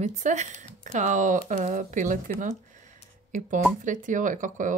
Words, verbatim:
kao uh, piletinu i pomfrit. Joj, kako je